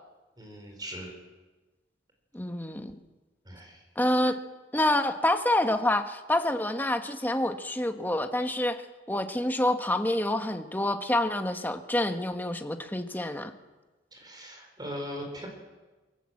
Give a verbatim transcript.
嗯，是。嗯。唉。呃，那巴塞的话，巴塞罗那之前我去过，但是我听说旁边有很多漂亮的小镇，你有没有什么推荐呢？呃，漂